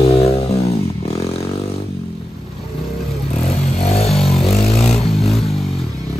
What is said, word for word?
(no speech)